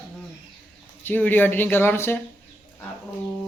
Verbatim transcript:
ચી video editing કરવાનું છે આપણું